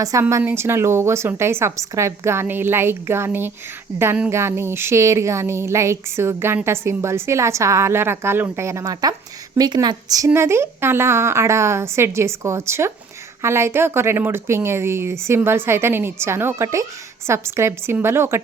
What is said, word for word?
సంబంధించిన లోగోస్ ఉంటాయి. సబ్స్క్రైబ్ కానీ, లైక్ కానీ, డన్ కానీ, షేర్ కానీ, లైక్స్, గంట సింబల్స్, ఇలా చాలా రకాలు ఉంటాయి అన్నమాట. మీకు నచ్చినది అలా ఆడ సెట్ చేసుకోవచ్చు. అలా అయితే ఒక రెండు మూడు పింగ్ సింబల్స్ అయితే నేను ఇచ్చాను. ఒకటి సబ్స్క్రైబ్ సింబల్, ఒకటి